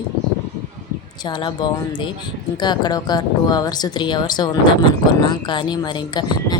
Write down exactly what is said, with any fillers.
చాలా బాగుంది. ఇంకా అక్కడ ఒక టూ అవర్స్ త్రీ అవర్స్ ఉందాం అనుకున్నాం, కానీ మరి ఇంకా